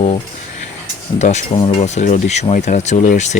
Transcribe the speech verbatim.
দশ পনেরো বছরের অধিক সময় তারা চলে এসছে